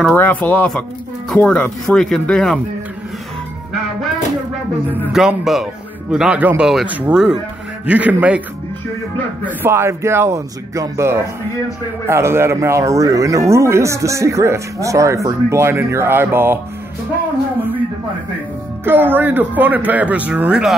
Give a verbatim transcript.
gonna raffle off a quart of freaking damn gumbo. Well, not gumbo, it's roux. You can make five gallons of gumbo out of that amount of roux. And the roux is the secret. Sorry for blinding your eyeball. Go read the funny papers and read